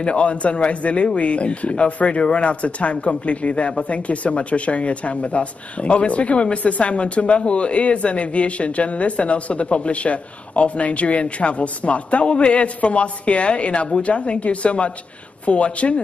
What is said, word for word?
on Sunrise Daily. We are afraid we'll run out of time completely there, but thank you so much for sharing your time with us. Thank I've been speaking with Mister Simon Tumba, who is an aviation journalist and also the publisher of Nigerian Travel Smart. That will be it from us here in Abuja. Thank you so much for watching.